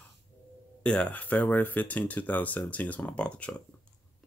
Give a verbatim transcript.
Yeah, February fifteenth, two thousand seventeen is when I bought the truck.